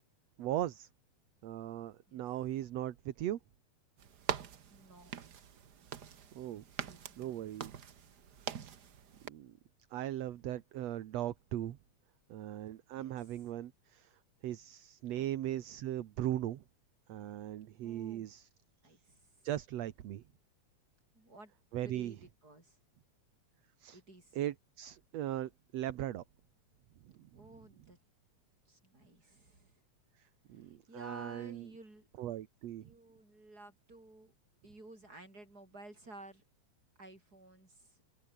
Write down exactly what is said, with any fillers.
Was. Uh, now he's not with you? No. Oh, no worries. Mm, I love that uh, dog too, and I'm having one. His name is uh, Bruno, and Oh, he's nice. just like me. What breed it Very. was? It is. It's uh, Labrador. Oh, that's nice. Mm, Yeah, and you'll quietly. you love to use Android mobiles or iPhones.